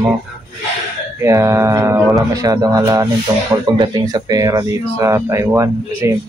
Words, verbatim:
mo. Kaya wala masyadong alanin tungkol pagdating sa pera dito sa Taiwan kasi